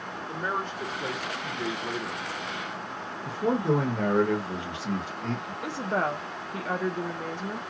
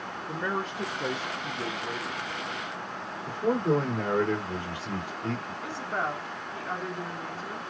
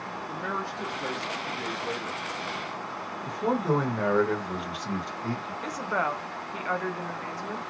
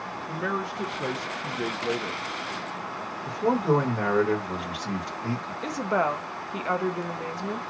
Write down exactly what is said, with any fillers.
The marriage took place a few days later. The foregoing narrative was received eight... Isabel, he uttered in amazement.